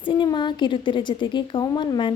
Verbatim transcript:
cinema ಕಿರುತೆರೆ ಜೊತೆಗೆ common man